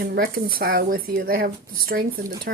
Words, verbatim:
and reconcile with you. They have strength and determination.